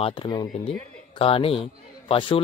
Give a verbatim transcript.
మాత్రమే ఉంటుంది. కానీ పశువుల